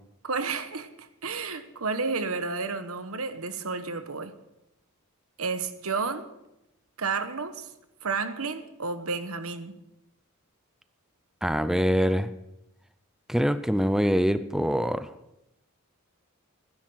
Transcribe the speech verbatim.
¿Cuál, cuál es el verdadero nombre de Soldier Boy? ¿Es John, Carlos, Franklin o Benjamín? A ver, creo que me voy a ir por